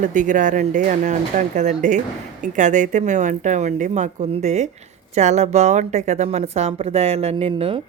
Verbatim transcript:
దిగిరారండి అని అంటాం కదండి. ఇంకా అదైతే మేము అంటామండి, మాకుంది. చాలా బాగుంటాయి కదా మన సాంప్రదాయాలన్నీ.